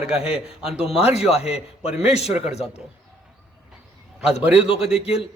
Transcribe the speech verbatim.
मार्ग आहे आणि तो मार्ग जो आहे परमेश्वराकडे जातो. आज बरेच लोक देखील